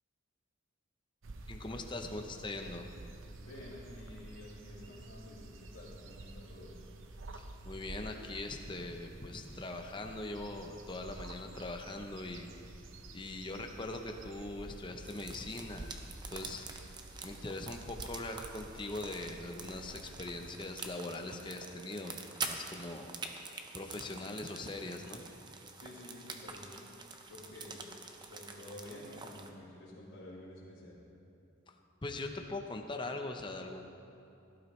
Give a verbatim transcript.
¿Y cómo estás? ¿Cómo te está yendo? Bien, aquí descansando. ¿Y tú qué tal? ¿Cómo está todo? Muy bien, aquí este, pues trabajando, llevo toda la mañana trabajando y, y yo recuerdo que tú estudiaste medicina, entonces me interesa un poco hablar contigo de algunas experiencias laborales que hayas tenido, más como profesionales o serias, ¿no? Sí, sí, cuéntame. ¿Por qué? ¿Todo, todo bien o me quieres contar algo en especial? Pues yo te puedo contar algo, o sea, de algo